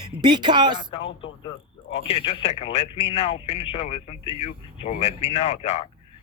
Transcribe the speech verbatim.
Because got out of the, okay, just a second. Let me now finish. I listen to you. So let me now talk.